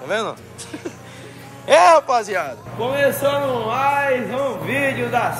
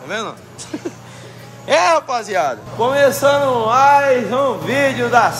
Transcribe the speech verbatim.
Tá vendo? É, rapaziada, começando mais um vídeo da